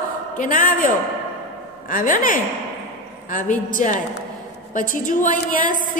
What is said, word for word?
કે ના આવ્યો? આવ્યો ને? આવી જ જાય. પછી જુઓ અહીંયા